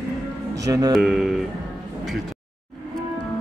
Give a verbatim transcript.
Je ne... Euh, putain.